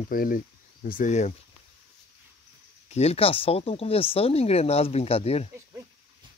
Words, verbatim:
Para ele não sei entra. Que ele e a Sol estão começando a engrenar as brincadeiras.